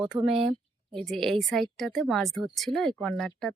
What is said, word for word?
প্রথমে এই যে এই সাইডটাতে মাছ ধরছিল, এই কর্নারটা